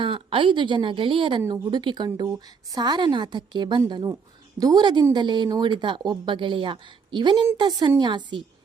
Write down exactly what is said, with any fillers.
ಐದು ಜನ ಗೆಳೆಯರನ್ನು ಹುಡುಕಿಕೊಂಡು ಸಾರನಾಥಕ್ಕೆ ಬಂದನು. ದೂರದಿಂದಲೇ ನೋಡಿದ ಒಬ್ಬ ಗೆಳೆಯ, ಇವನೆಂಥ ಸನ್ಯಾಸಿ,